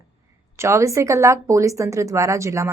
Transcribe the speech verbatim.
ચોવીસે કલાક પોલીસ તંત્ર દ્વારા જિલ્લામાં